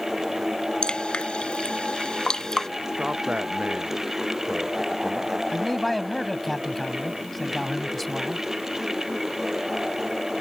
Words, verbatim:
Stop that man. I believe I have heard of Captain Conway, said Calhoun with a smile.